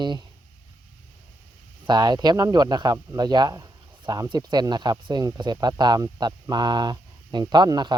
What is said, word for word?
สายเทปน้ำหยดนะครับระยะสามสิบเซนนะครับซึ่งเกษตรพัฒน์ตามตัดมาหนึ่งท่อนนะครับ